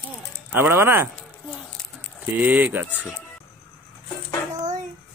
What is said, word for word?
আর বানাবা না? ঠিক আছে।